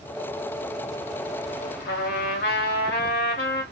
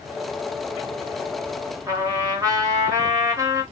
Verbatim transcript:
(no speech)